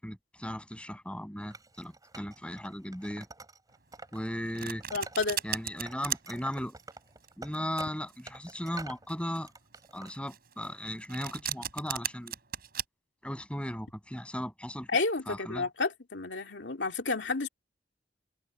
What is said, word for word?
كانت بتعرف تشرح نوعا ما حتى لو بتتكلم في أي حاجة جدية. و معقدة يعني أي نعم أي نعم الو... ما لا مش حسيتش إنها معقدة على سبب يعني مش ما هي مكانتش معقدة علشان أوت اوف نوير، هو كان فيها سبب حصل ايوه فكانت فخلاها. معقدة. طب ما ده اللي احنا بنقول على فكرة محدش